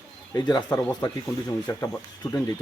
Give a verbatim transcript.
এই যে রাস্তার অবস্থা কি কন্ডিশন হয়েছে, একটা স্টুডেন্ট যেটা